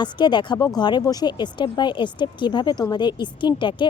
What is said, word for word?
আজকে দেখাবো ঘরে বসে স্টেপ বাই স্টেপ কিভাবে তোমাদের স্কিনটাকে